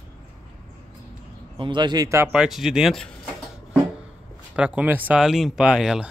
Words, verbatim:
Vamos ajeitar a parte de dentro para começar a limpar ela.